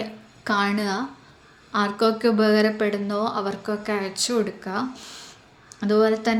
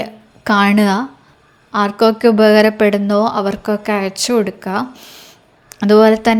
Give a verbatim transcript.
കാണുക, ആർക്കൊക്കെ ഉപകാരപ്പെടുന്നോ അവർക്കൊക്കെ അയച്ചു കൊടുക്കുക. അതുപോലെ തന്നെ